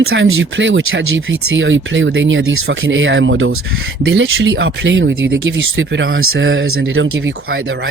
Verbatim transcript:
Sometimes you play with ChatGPT or you play with any of these fucking A I models, they literally are playing with you. They give you stupid answers and they don't give you quite the right